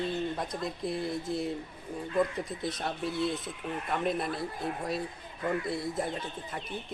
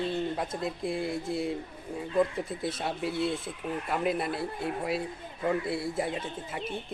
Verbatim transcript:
বাচ্চাদেরকে এই যে গর্ত থেকে সাপ বেরিয়ে এসে কামড়ে না নেয় এই ভয়ে ফ্রন্টে এই জায়গাটাতে থাকি।